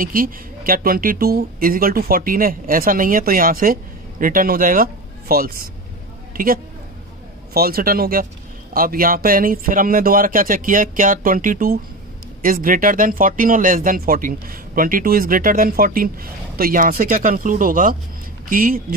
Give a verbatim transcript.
कि क्या twenty two is equal to fourteen है, ऐसा नहीं है, तो यहाँ से रिटर्न हो जाएगा फॉल्स। ठीक है, फॉल्स रिटर्न हो गया। अब यहाँ पे नहीं, फिर हमने दोबारा क्या चेक किया, क्या twenty two is greater than fourteen और less than fourteen. Twenty two is greater than fourteen, तो यहाँ से क्या कंक्लूड होगा कि